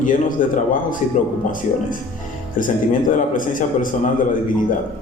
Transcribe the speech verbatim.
llenos de trabajos y preocupaciones. El sentimiento de la presencia personal de la divinidad.